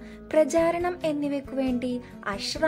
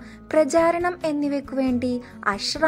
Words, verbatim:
പ്രചാരണം എന്നിവയ്ക്കു വേണ്ടി അഷ്റ